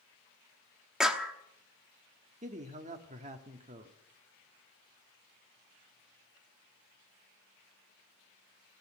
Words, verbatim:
Kitty hung up her hat and coat.